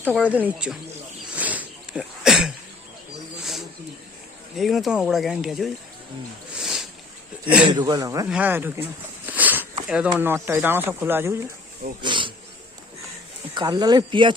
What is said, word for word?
করে তো নিচ্ছ, এইগুলো তোমার ওরা গ্যারান্টি আছে বুঝলে। ঢুকালাম হ্যাঁ ঢুকি না, এটা তোমার নটটা, এটা আমার সব খোলা আছে বুঝলে। কালারের পেঁয়াজ